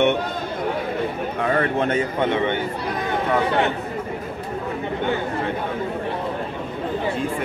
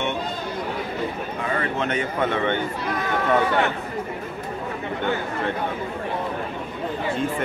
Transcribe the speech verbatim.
So, I heard one of your followers is the talker. He said